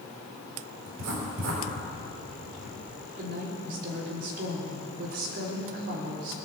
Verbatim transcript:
The night was dark and stormy, with scouting clouds